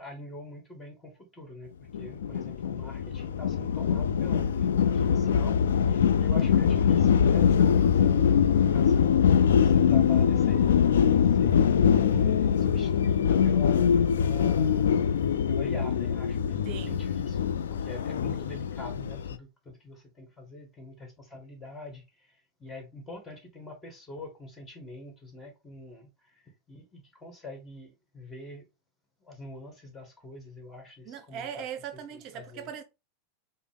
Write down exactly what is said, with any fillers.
alinhou muito bem com o futuro, né, porque, por exemplo, o marketing está sendo tomado pela inteligência artificial, e eu acho que é difícil, né, essa comunicação que trabalha ser, ser substituída pela, pela, pela I A, né, acho que é difícil, porque é, é muito delicado, né, tudo, tudo que você tem que fazer, tem muita responsabilidade, e é importante que tenha uma pessoa com sentimentos, né, com, e, e que consegue ver as nuances das coisas, eu acho. Isso Não, é, é exatamente isso. É porque, por exemplo,